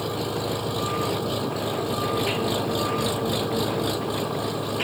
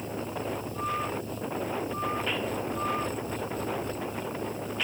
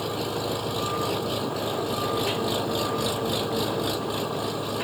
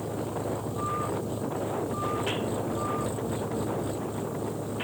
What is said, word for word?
(no speech)